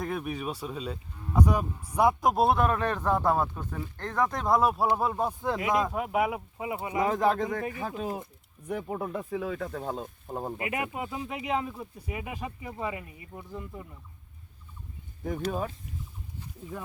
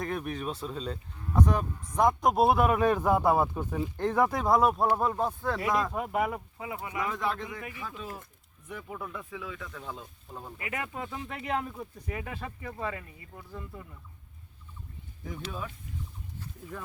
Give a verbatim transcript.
থেকে বিশ বছর হলে। আচ্ছা, জাত তো বহু ধরনের জাত আবাদ করছেন, এই জাতেই ভালো ফলাফল পাচ্ছেন না? ভালো ফলাফল না, ওই যে আগে যে খাটো যে পটলটা ছিল ওইটাতে ভালো ফলাফল পাচ্ছেন? এটা প্রথম থেকে আমি করতেছি, এটা সব কেউ পারেনি এই পর্যন্ত না। ভিউয়ার্স,